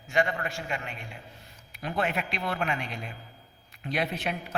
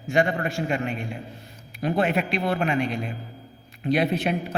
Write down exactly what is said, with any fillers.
ज़्यादा प्रोडक्शन करने के लिए, उनको इफेक्टिव और बनाने के लिए या एफिशिएंट